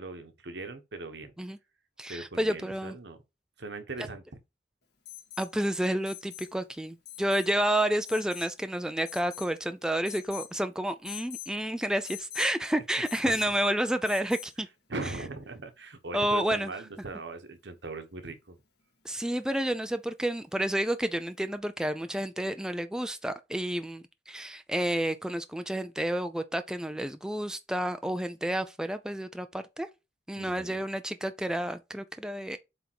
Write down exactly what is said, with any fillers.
lo incluyeron, pero bien. Ujú. Pero Pues yo, porque no pero... están, no. Suena interesante. Ah, pues eso es lo típico aquí. Yo he llevado a varias personas que no son de acá a comer chontador y soy como, son como, "Mm, mm, gracias. No me vuelvas a traer aquí. Oye, O pero tan bueno, mal, o sea, no, es- el chontaduro es muy rico. sí, pero yo no sé por qué, por eso digo que yo no entiendo por qué a mucha gente no le gusta. Y mm, eh, conozco mucha gente de Bogotá que no les gusta, o gente de afuera, pues de otra parte. Una vez llevé Ujú. una chica que era, creo que era de